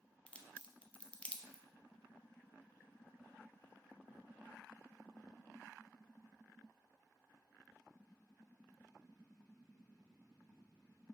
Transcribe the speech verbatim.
(no speech)